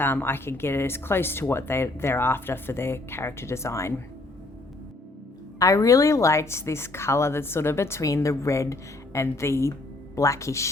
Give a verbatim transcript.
um, I can get it as close to what they, they're after for their character design. I really liked this colour that's sort of between the red and the blackish